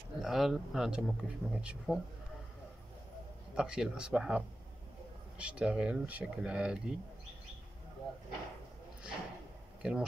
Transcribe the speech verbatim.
الآن هانتوما كيف ما كتشوفوا الطاق ديال أصبح يشتغل بشكل عادي.